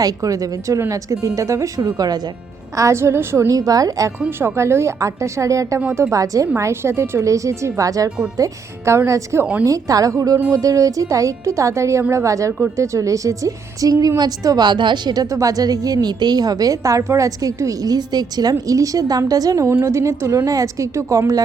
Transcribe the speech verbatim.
Like করে দেবেন। চলুন আজকে দিনটা তবে শুরু করা যাক। আজ হলো শনিবার, এখন সকালে ওই আটটা সাড়ে আটটা মতো বাজে। মায়ের সাথে চলে এসেছি বাজার করতে, কারণ আজকে অনেক তাড়াহুড়োর মধ্যে রয়েছি, তাই একটু তাড়াতাড়ি আমরা বাজার করতে চলে এসেছি। চিংড়ি মাছ তো বাঁধা, সেটা তো বাজারে গিয়ে নিতেই হবে। তারপর আজকে একটু ইলিশ দেখছিলাম, ইলিশের দামটা যেন অন্য দিনের তুলনায় আজকে একটু কম লাগে।